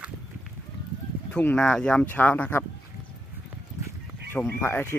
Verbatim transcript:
ทุ่งนายามเช้านะครับชมพระอาทิตย์